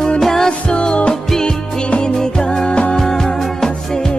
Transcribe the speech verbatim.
Sobre